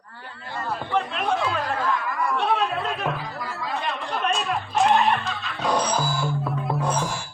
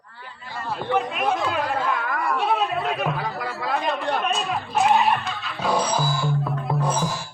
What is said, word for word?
ஒரு